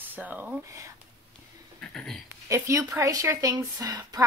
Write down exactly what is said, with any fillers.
So if you price your things properly,